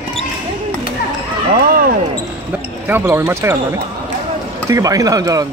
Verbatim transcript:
생각보다 얼마 차이 안 나네? 되게 많이 나는 줄 알았는데